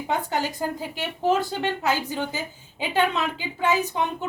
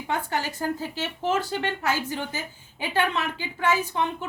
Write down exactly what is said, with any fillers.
Pass collection থেকে four seven five জিরোতে। এটার মার্কেট প্রাইস কম